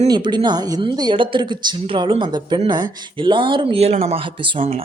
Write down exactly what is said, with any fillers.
பெண் எப்படின்னா எந்த இடத்திற்கு சென்றாலும் அந்த பெண்ணை எல்லாரும் ஏளனமாக பேசுவாங்களாம்.